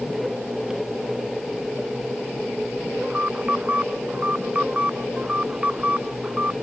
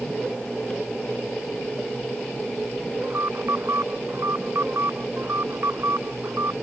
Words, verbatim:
(no speech)